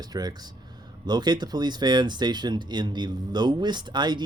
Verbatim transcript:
districts. Locate the police van stationed in the lowest I D